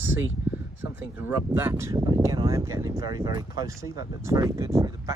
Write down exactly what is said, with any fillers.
see something to rub that. Again, I am getting in very, very closely. That looks very good through the back.